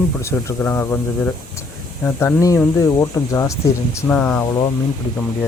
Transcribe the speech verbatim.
மீன் பிடிச்சிக்கிட்டு இருக்கிறாங்க கொஞ்சம் பேர். ஏன்னா தண்ணி வந்து ஓட்டம் ஜாஸ்தி இருந்துச்சுன்னா அவ்வளோவா மீன் பிடிக்க முடியாது.